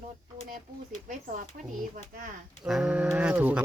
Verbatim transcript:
รถปูแน่ปูสิไปสอบพอดีบ่จ้าสาธุครับ